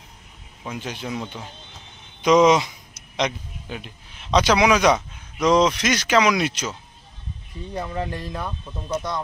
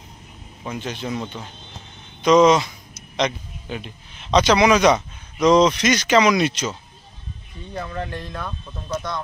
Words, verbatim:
পঞ্চাশ জন মতো। তো এক রেডি। আচ্ছা মনোজদা, তো ফিস কেমন নিচ্ছ? ফি আমরা নেই না, প্রথম কথা